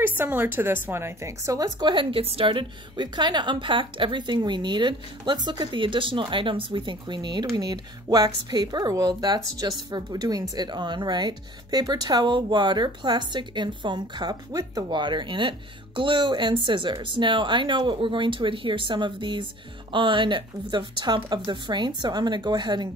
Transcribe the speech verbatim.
Very similar to this one, I think. So let's go ahead and get started. We've kind of unpacked everything we needed. Let's look at the additional items we think we need. We need wax paper. Well, that's just for doing it on, right? Paper towel, water, plastic and foam cup with the water in it, glue, and scissors. Now, I know what we're going to adhere some of these on the top of the frame, so I'm going to go ahead and